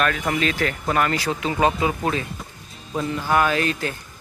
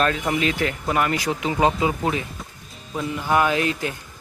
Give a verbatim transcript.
गाडी थांबली इथे, पण आम्ही शोधतो क्लॉक टॉवर पुढे, पण हा इथे